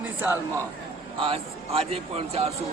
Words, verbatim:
સાલમાં આજ આજે પણ ચારસો